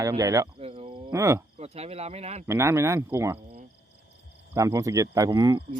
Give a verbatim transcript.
ลำใหญ่แล้วเออก็ใช้เวลาไม่นานไม่นานไม่นานกุ้งอ่ะตามผมสังเกตแต่ผม